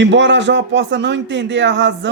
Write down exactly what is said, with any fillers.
Embora Jó possa não entender a razão